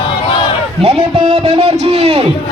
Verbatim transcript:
Mamata Banerjee